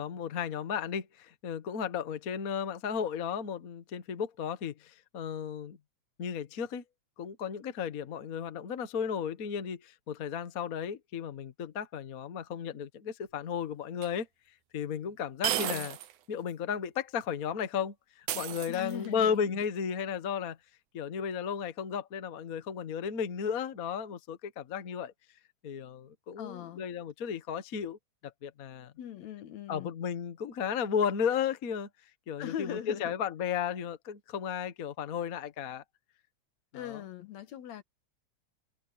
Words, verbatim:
Có một hai nhóm bạn đi, ờ, cũng hoạt động ở trên, ơ, mạng xã hội đó, một trên Facebook đó thì, ờ, như ngày trước ấy, cũng có những cái thời điểm mọi người hoạt động rất là sôi nổi. Tuy nhiên thì một thời gian sau đấy, khi mà mình tương tác vào nhóm mà không nhận được những cái sự phản hồi của mọi người ấy, thì mình cũng cảm giác như là liệu mình có đang bị tách ra khỏi nhóm này không? Mọi người đang bơ mình hay gì? Hay là do là, kiểu như, bây giờ lâu ngày không gặp nên là mọi người không còn nhớ đến mình nữa? Đó, một số cái cảm giác như vậy thì, ờ, cũng Ờ. gây ra một chút gì khó chịu, đặc biệt nà Ừm, ừm, ở ừm. một mình cũng khá là buồn nữa khi mà, kiểu, nhiều khi muốn chia sẻ với bạn bè thì, ờ, c không ai, kiểu, phản hồi nại cả. Đó. Ừm, nói chung là